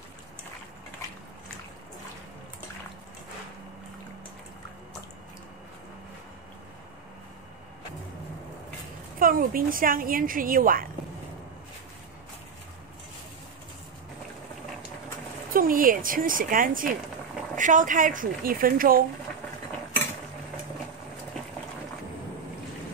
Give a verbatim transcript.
放入冰箱腌制一晚。粽叶清洗干净，烧开煮一分钟。